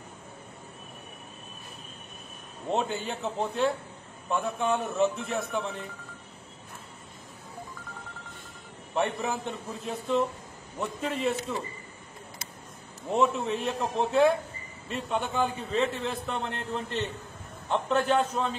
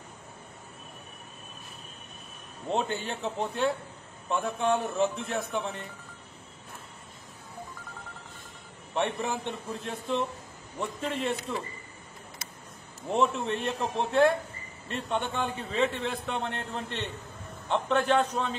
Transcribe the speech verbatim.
vote వేయకపోతే పథకాలు రద్దు చేస్తామని భయభ్రాంతులు గురి చేస్తూ ఒత్తిడి చేస్తూ ఓటు వేయకపోతే మీ పథకాలకి వేటు వేస్తామనేటువంటి అప్రజాస్వామిక